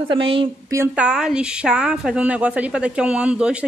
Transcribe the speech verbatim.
Também pintar, lixar, fazer um negócio ali pra daqui a um ano, dois,